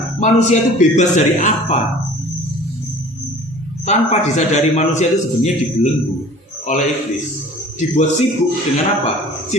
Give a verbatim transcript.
manusia itu bebas dari apa? Tanpa disadari manusia itu sebenarnya dibelenggu oleh iblis. Dibuat sibuk dengan apa?